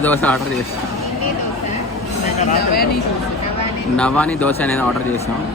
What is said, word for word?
Dosa order చేస్తాం, నవానీ దోశ అనేది order చేసాం.